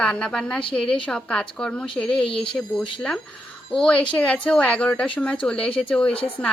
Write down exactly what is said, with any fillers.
রান্নাবান্না সেরে সব কাজকর্ম সেরে এই এসে বসলাম। ও এসে গেছে, ও এগারোটার সময় চলে এসেছে। ও এসে স্নান